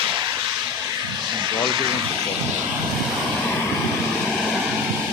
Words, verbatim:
জল কেমন